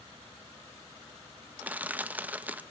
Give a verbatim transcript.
(no speech)